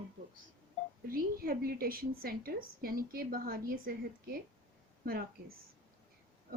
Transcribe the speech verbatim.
Books. Rehabilitation centres यानी कि बहाली सेहत के मराकज़।